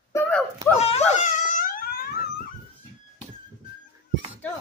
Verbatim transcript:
Stop.